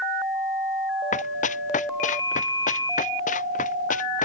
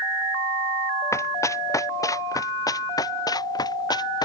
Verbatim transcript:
(no speech)